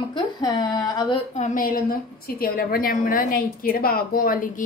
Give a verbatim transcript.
നമുക്ക് അത് മേലൊന്നും ചീത്തയാവില്ല. അപ്പോൾ നമ്മുടെ നൈറ്റിയുടെ ഭാഗമോ അല്ലെങ്കിൽ